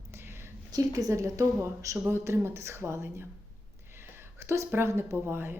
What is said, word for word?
Тільки задля того, щоб отримати схвалення. Хтось прагне поваги,